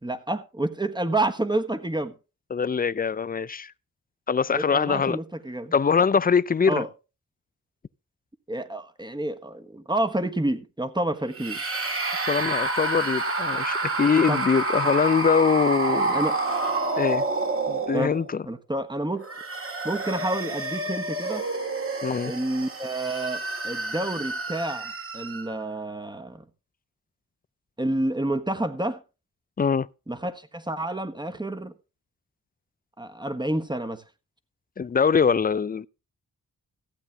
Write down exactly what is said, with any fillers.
لا واتقل بقى عشان ناقص لك اجابه. ده اللي اجابه ماشي خلاص اخر واحده هلا. طب هولندا فريق كبير؟ اه يعني اه فريق كبير، يعتبر فريق كبير. طالما يعتبر يبقى مش اكيد يبقى هولندا و انا ايه انت انا انا ممكن ممكن احاول اديك انت كده الدوري بتاع المنتخب ده ما خدش كاس عالم اخر أربعين سنه مثلا. الدوري ولا ال...